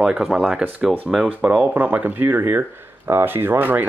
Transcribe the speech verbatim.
probably because of my lack of skills most, but I'll open up my computer here. Uh, she's running right